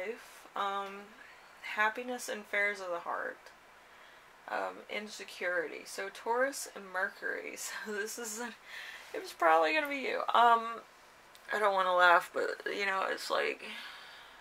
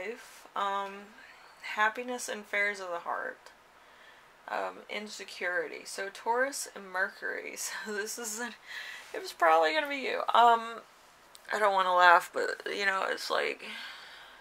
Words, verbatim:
Um, happiness and affairs of the heart. Um, insecurity. So Taurus and Mercury. So this is, an, it was probably going to be you. Um, I don't want to laugh, but, you know, it's like,